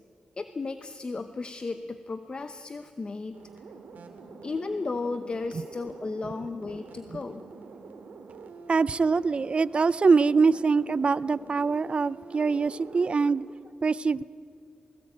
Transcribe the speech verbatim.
It makes you appreciate the progress you've made, even though there's still a long way to go. Absolutely. It also made me think about the power of curiosity and perseverance.